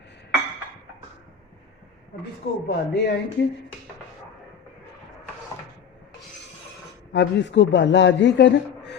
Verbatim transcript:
अब इसको उबाले आएंगे, अब इसको उबाला आ जाएगा ना,